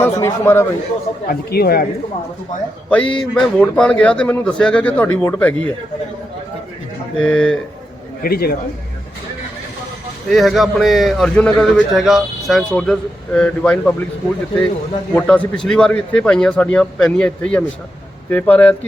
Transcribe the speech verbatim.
ਸੁਨੀਲ ਕੁਮਾਰ ਆ ਭਾਈ। ਅੱਜ ਕੀ ਹੋਇਆ ਜੀ? ਭਾਈ ਮੈਂ ਵੋਟ ਪਾਣ ਗਿਆ ਤੇ ਮੈਨੂੰ ਦੱਸਿਆ ਗਿਆ ਕਿ ਤੁਹਾਡੀ ਵੋਟ ਪੈ ਗਈ ਹੈ। ਤੇ ਕਿਹੜੀ ਜਗ੍ਹਾ? ਇਹ ਹੈਗਾ ਆਪਣੇ ਅਰਜੁਨ ਨਗਰ ਦੇ ਵਿੱਚ ਹੈਗਾ Saint soldiers divine public school, ਜਿੱਥੇ ਵੋਟਾਂ ਅਸੀਂ ਪਿਛਲੀ ਵਾਰ ਵੀ ਇੱਥੇ ਪਾਈਆਂ, ਸਾਡੀਆਂ ਪੈਂਦੀਆਂ ਇੱਥੇ ਹੀ ਹਮੇਸ਼ਾ। ਤੇ ਪਰ